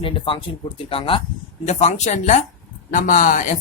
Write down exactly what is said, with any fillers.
ரெண்டு ஃபங்க்ஷன் கொடுத்துருக்காங்க. இந்த ஃபங்க்ஷன்ல நம்ம